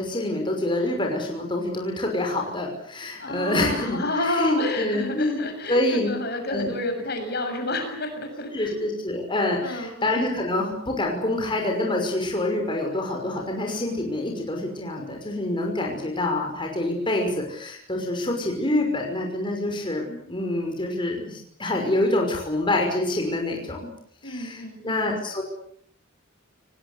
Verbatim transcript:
心里面都觉得日本的什么东西都是特别好的，呃，嗯，所这个以好像跟很多人嗯。不太一样是吧？是是是，嗯，当嗯。然是可能不敢公开地那么去说日本有多好多好，但他心里面一直都是这样的，就是你能感觉到啊，他这一辈子都是说起日本，那真的就是，嗯，就是很有一种崇拜之情的那种。嗯嗯，了那所解。